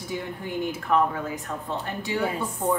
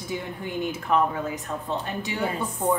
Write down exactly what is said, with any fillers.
do and who you need to call really is helpful. And do yes. it before